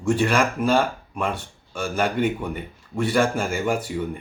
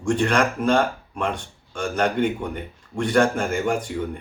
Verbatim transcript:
ગુજરાતના માણસ નાગરિકોને, ગુજરાતના રહેવાસીઓને